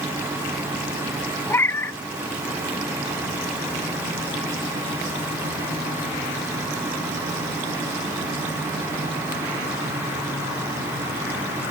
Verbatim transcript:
(no speech)